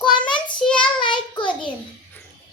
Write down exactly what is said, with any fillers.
Comment share like করেন।